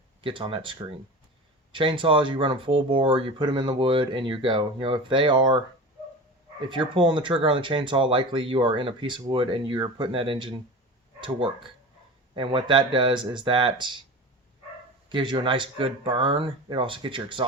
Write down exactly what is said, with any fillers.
gets on that screen. Chainsaws, you run them full bore, you put them in the wood, and you go. You know, if they are, if you're pulling the trigger on the chainsaw, likely you are in a piece of wood and you're putting that engine to work. And what that does is that gives you a nice good burn. It also gets your exhaust